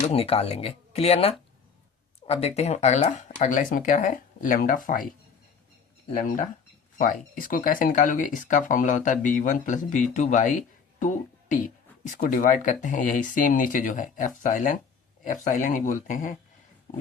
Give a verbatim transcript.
लोग निकाल लेंगे। क्लियर ना। अब देखते हैं अगला अगला इसमें क्या है, लैम्डा फाइव, लैम्डा फाइव इसको कैसे निकालोगे, इसका फॉर्मूला होता है B one plus B two by two T. इसको डिवाइड करते हैं, यही सेम नीचे जो है एप्सिलॉन, एप्सिलॉन ही बोलते हैं